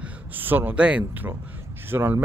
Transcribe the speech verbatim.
sono dentro, ci sono almeno